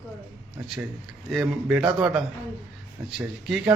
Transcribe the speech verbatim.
ਅੱਛਾ ਜੀ, ਇਹ ਬੇਟਾ ਤੁਹਾਡਾ? ਹਾਂਜੀ। ਅੱਛਾ ਜੀ, ਕੀ